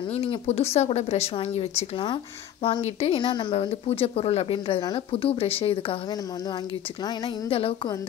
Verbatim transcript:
பண்ணி நீங்கள் புதுசாக கூட ப்ரஷ் வாங்கி வச்சுக்கலாம். வாங்கிட்டு ஏன்னா நம்ம வந்து பூஜை பொருள் அப்படின்றதுனால புது ப்ரஷ்ஷை இதுக்காகவே நம்ம வந்து வாங்கி வச்சுக்கலாம். ஏன்னா இந்த அளவுக்கு வந்து